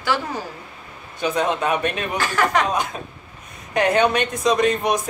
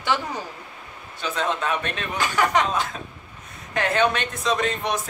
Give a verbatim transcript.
Todo mundo. José Ron tava bem nervoso pra falar. É, realmente sobre você